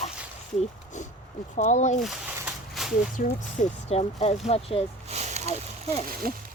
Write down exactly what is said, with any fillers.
See, I'm following this root system as much as I can.